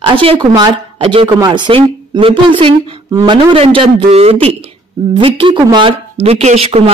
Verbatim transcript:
अजय कुमार, अजय कुमार सिंह, विपुल सिंह, मनोरंजन द्विवेदी, विक्की कुमार, विकेश कुमार,